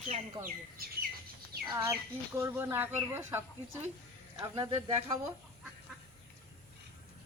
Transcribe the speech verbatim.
Plan করব, আর কি করব না করব সব কিছুই আপনাদের দেখাবো।